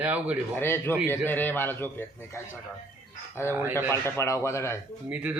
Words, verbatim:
अवघड आहे. अरे झोप येत नाही रे मला, झोप येत नाही काय सगळं. अरे उलट्या पालट्या पडावं गोदड आहे. मी तर